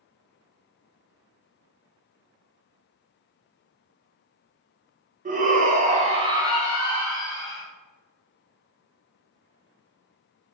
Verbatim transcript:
(no speech)